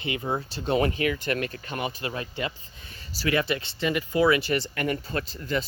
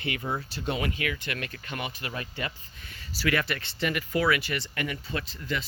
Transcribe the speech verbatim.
paver to go in here to make it come out to the right depth. So we'd have to extend it four inches and then put this